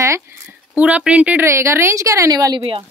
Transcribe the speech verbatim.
है, पूरा प्रिंटेड रहेगा। रेंज क्या रहने वाली भैया?